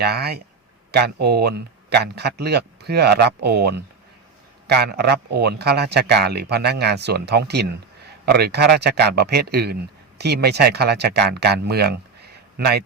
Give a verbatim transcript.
ย้ายการโอนการคัดเลือกเพื่อรับโอนการรับโอนข้าราชการหรือพนักงานส่วนท้องถิ่นหรือข้าราชการประเภทอื่นที่ไม่ใช่ข้าราชการการเมืองใน